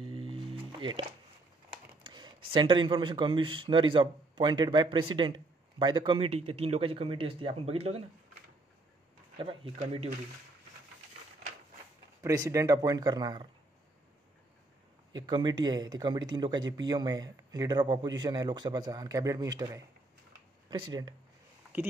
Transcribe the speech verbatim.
eight. Central information commissioner is appointed by president by the committee. ते तीन लोकांची committee असते, आपण बघितलं होतं ना. हे बघा, ही कमिटी होती, प्रेसिडेंट अपॉइंट करणार. एक कमिटी आहे, ती कमिटी तीन लोकांची, पी एम आहे, लीडर ऑफ ऑपोजिशन आहे लोकसभाचा, आणि कॅबिनेट मिनिस्टर आहे, प्रेसिडेंट. किती